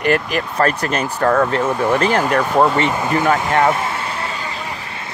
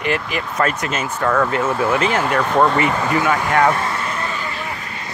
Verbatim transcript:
it, it fights against our availability, and therefore we do not have